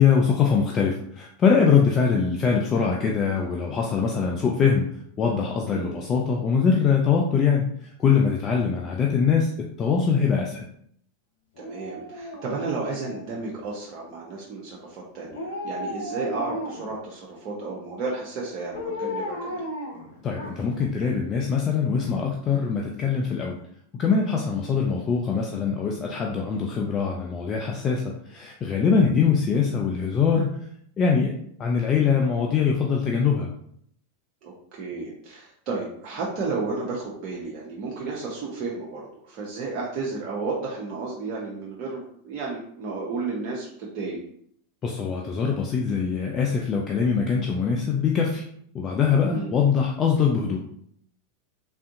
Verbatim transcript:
هي وثقافة مختلفة، فراقب رد فعل الفعل بسرعة كده، ولو حصل مثلًا سوء فهم وضّح قصدك ببساطة ومن غير توتر يعني، كل ما تتعلم عن عادات الناس التواصل هيبقى أسهل. تمام. طب أنا لو عايز أندمج أسرع مع ناس من ثقافات تانية، يعني إزاي أعرف بسرعة التصرفات أو المواضيع الحساسة يعني لو كان بيبقى كمان؟ طيب أنت ممكن تراقب الناس مثلًا واسمع أكتر ما تتكلم في الأول، وكمان ابحث عن مصادر موثوقة مثلًا أو اسأل حد عنده خبرة عن المواضيع الحساسة، غالبًا الدين والسياسة والهزار يعني عن العيلة مواضيع يُفضّل تجنبها. أوكي. طيب حتى لو أنا باخد بالي يعني ممكن يحصل سوء فهم برضه، فإزاي أعتذر أو أوضّح إن قصدي يعني من غير يعني ما أقول للناس تتضايق؟ بُص، هو اعتذار بسيط زي آسف لو كلامي ما كانش مناسب بيكفي، وبعدها بقى إمم. وضّح قصدك بهدوء.